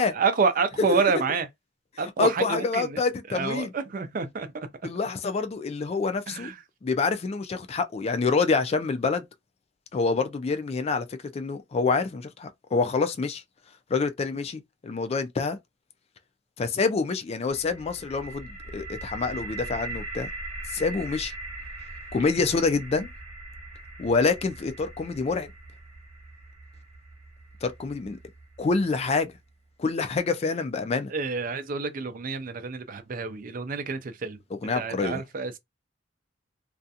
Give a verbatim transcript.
اقوى اقوى ورقه معاه، اقوى, أقوى حاجه, حاجة بقى بتاعت التموين. اللحظه برضو اللي هو نفسه بيبقى عارف انه مش هياخد حقه، يعني راضي عشان من البلد. هو برضو بيرمي هنا على فكره انه هو عارف مش هياخد حقه، هو خلاص مشي، الراجل التاني مشي، الموضوع انتهى فسابه ومشي. يعني هو ساب مصر اللي هو المفروض اتحمق له وبيدافع عنه وبتاع، سابه ومشي. كوميديا سودا جدا، ولكن في اطار كوميدي مرعب، اطار كوميدي من كل حاجه، كل حاجه فعلا بامانه. إيه عايز اقول لك الاغنيه من الاغاني اللي بحبها قوي، الاغنيه اللي كانت في الفيلم، اغنيه عبقريه. عارفه